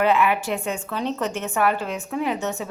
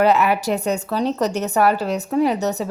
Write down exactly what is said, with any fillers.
కూడా యాడ్ చేసేసుకొని కొద్దిగా సాల్ట్ వేసుకొని దోశ